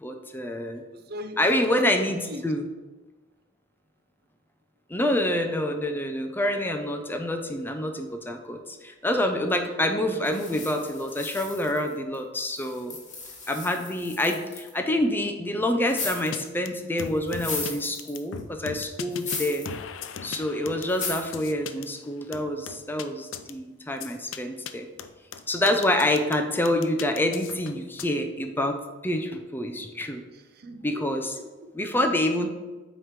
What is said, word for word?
But uh, I mean, when I need to, no, no, no, no, no, no, no. Currently, I'm not. I'm not in. I'm not in Port Harcourt. That's why I'm like. I move. I move about a lot. I travel around a lot. So I'm hardly. I. I think the the longest time I spent there was when I was in school because I schooled there. So it was just that four years in school. That was that was the time I spent there. So that's why I can tell you that anything you hear about P H people is true because before they even